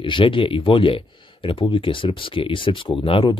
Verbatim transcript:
želje i volje Republike Srpske i srpskog naroda